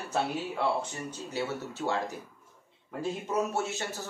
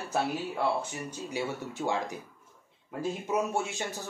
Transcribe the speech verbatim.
चांगली ऑक्सिजनची लेवल तुमची वाढते. म्हणजे ही प्रोन पोझिशनचं